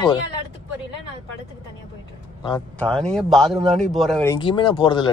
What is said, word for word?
போறேன். நான் தனியா பாத்ரூம் தாண்டி போறேன். எங்கேயுமே நான் போறது இல்லை.